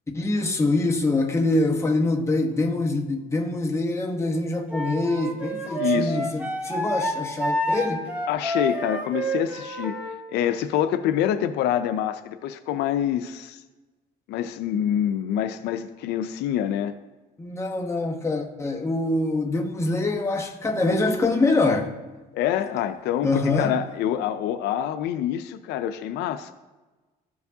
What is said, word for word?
Isso, isso, aquele, eu falei no Da- Demon, Sl- Demon Slayer é um desenho japonês, bem feitinho. Isso. Você chegou a ach- achar ele? Achei, cara. Comecei a assistir. É, você falou que a primeira temporada é massa, que depois ficou mais, mais, hum, mais, mais criancinha, né? Não, não, cara. É, O Demon Slayer eu acho que cada vez vai ficando melhor. É? Ah, então, porque, Aham. cara, eu, a, o, a- o início, cara, eu achei massa.